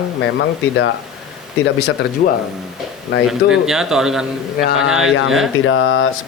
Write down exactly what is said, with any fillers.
memang tidak tidak bisa terjual. Hmm. Nah dengan itu atau dengan ya, yang ya? tidak